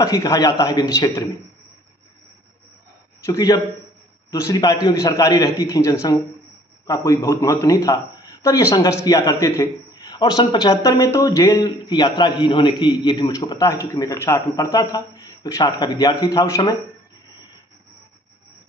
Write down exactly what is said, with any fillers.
पथ ही कहा जाता है विंध्य क्षेत्र में। चूँकि जब दूसरी पार्टियों की सरकारें रहती थीं, जनसंघ का कोई बहुत महत्व नहीं था, तब ये संघर्ष किया करते थे। और सन पचहत्तर में तो जेल की यात्रा भी इन्होंने की, ये भी मुझको पता है, चूँकि मैं कक्षा आठ में पढ़ता था, कक्षा आठ का विद्यार्थी था उस समय।